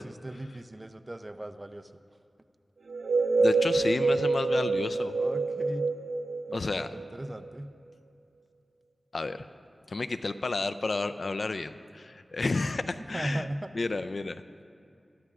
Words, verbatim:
Esto es difícil, eso te hace más valioso. De hecho, sí, me hace más valioso. Ok. O sea... Interesante. A ver, yo me quité el paladar para hablar bien. Mira, mira.